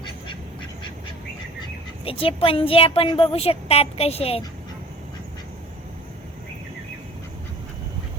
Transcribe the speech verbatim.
त्याचे पंजे आपण बघू शकतात कसे आहेत.